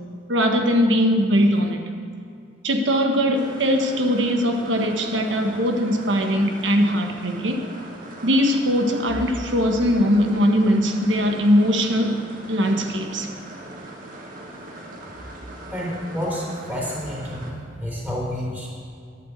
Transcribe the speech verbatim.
rather than being built on it. Chittorgarh tells stories of courage that are both inspiring and heartbreaking. These forts aren't frozen mon- monuments, they are emotional landscapes. And what's fascinating is how each